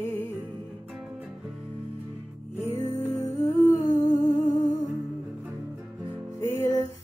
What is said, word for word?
You